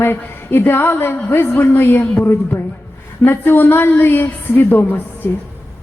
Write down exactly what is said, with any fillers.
ідеали визвольної боротьби, національної свідомості.